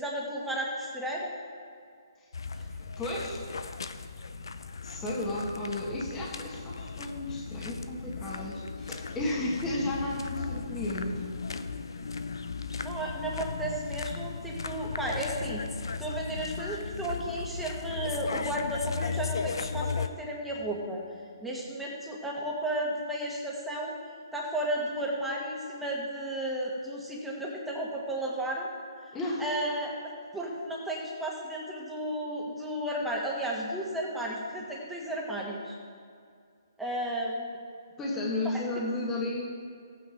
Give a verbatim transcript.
Precisava de levar à costureira? Pois? Sei lá, olha, isso é muito estranho, muito complicadas. Eu já nada me surpreendo. Não, não me apetece mesmo, tipo, pá, é assim, estou a vender as coisas porque estou aqui a encher-me o guarda-roupa e já não tenho espaço para meter a minha roupa. Neste momento, a roupa de meia estação está fora do armário, em cima de, do sítio onde eu meto a roupa para lavar. Uh, porque não tenho espaço dentro do, do armário. Aliás, dos armários, porque eu tenho dois armários. Uh, pois estás na universidade de Dorinho.